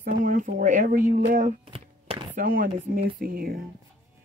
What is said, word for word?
Someone, for wherever you left, someone is missing you.